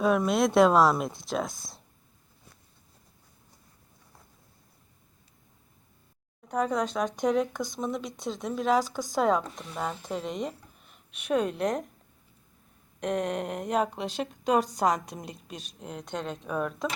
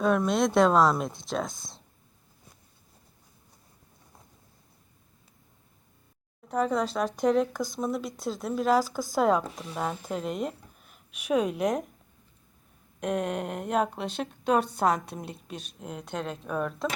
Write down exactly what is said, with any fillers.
örmeye devam edeceğiz. Evet arkadaşlar, tere kısmını bitirdim. Biraz kısa yaptım ben tereyi. Şöyle e, yaklaşık dört santimlik bir e, terek ördüm.